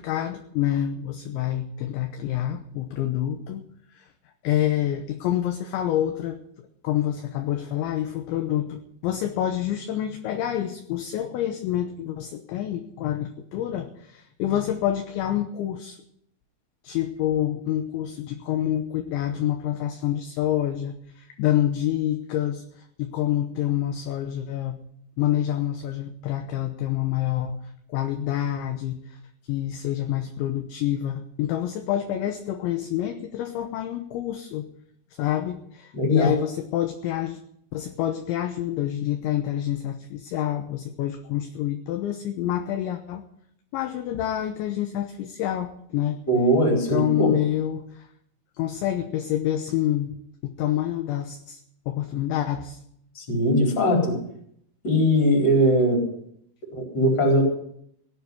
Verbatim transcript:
Né? Você vai tentar criar o produto. É, e como você falou, outra, como você acabou de falar, infoproduto, você pode justamente pegar isso, o seu conhecimento que você tem com a agricultura, e você pode criar um curso, tipo um curso de como cuidar de uma plantação de soja, dando dicas de como ter uma soja, manejar uma soja para que ela tenha uma maior qualidade, que seja mais produtiva. Então, você pode pegar esse teu conhecimento e transformar em um curso, sabe? Legal. E aí você pode ter, você pode ter ajuda de ter a inteligência artificial, você pode construir todo esse material com a ajuda da inteligência artificial, né? Boa, isso então, o meu consegue perceber, assim, o tamanho das oportunidades? Sim, de fato. E, é, no caso,